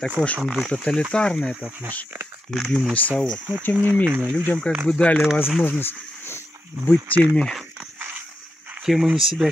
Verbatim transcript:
Також он был тоталитарный, этот наш любимый совок. Но тем не менее, людям как бы дали возможность быть теми, кем они себя